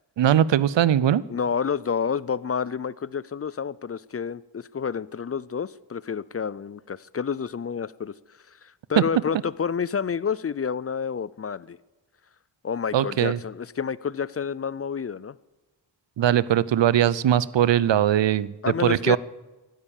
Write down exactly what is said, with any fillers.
No, ¿no te gusta ninguno? No, los dos, Bob Marley y Michael Jackson los amo, pero es que escoger entre los dos, prefiero quedarme en mi casa. Es que los dos son muy ásperos. Pero de pronto por mis amigos iría una de Bob Marley o Michael Ok, Jackson. Es que Michael Jackson es más movido, ¿no? dale, pero tú lo harías más por el lado de, A de por menos el que que,